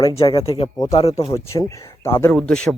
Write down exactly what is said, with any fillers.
অনেক জায়গা থেকে প্রতারিত হচ্ছেন তাদের উদ্দেশ্যে